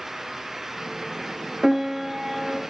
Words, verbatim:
(no speech)